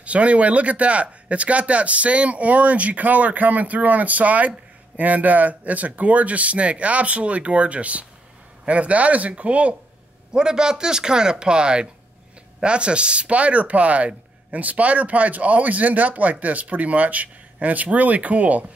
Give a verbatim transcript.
So anyway, look at that. It's got that same orangey color coming through on its side, and uh, it's a gorgeous snake, absolutely gorgeous. And if that isn't cool, what about this kind of pied? That's a spider pied, and spider pieds always end up like this pretty much, and it's really cool.